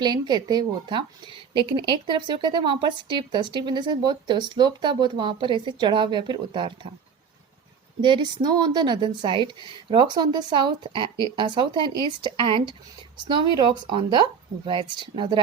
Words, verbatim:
Plane कहते हैं वो था, लेकिन एक तरफ से वो कहते हैं वहाँ पर स्टीप था, स्टीप इन द सेंस बहुत स्लोप था, बहुत वहाँ पर ऐसे चढ़ाव या फिर उतार था। There is snow on the northern side, rocks on the south, uh, south and east, and snowy rocks on the west. Now the